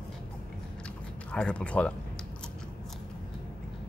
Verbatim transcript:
还是不错的。